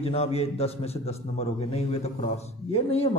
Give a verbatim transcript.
जनाब ये दस में से दस नंबर हो गए, नहीं हुए तो क्रॉस, ये नहीं है